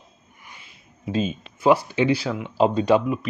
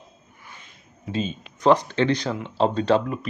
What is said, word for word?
The first edition of the W P